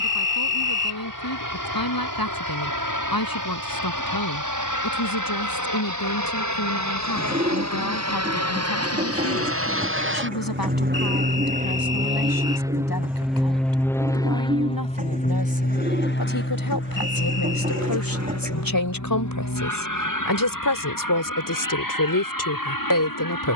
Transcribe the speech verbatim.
If I thought we were going through a time like that again, I should want to stop at home. It was addressed in a dainty female hand, and the girl had the uncomfortable feeling. She was about to pry into personal relations of a delicate kind. I knew nothing of nursing, but he could help Patsy administer potions and change compresses, and his presence was a distinct relief to her, bathed in a